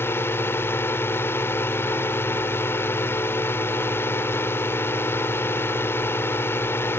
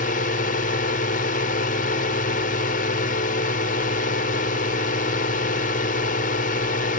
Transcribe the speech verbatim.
(no speech)